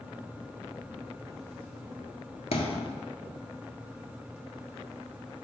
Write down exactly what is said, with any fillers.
(no speech)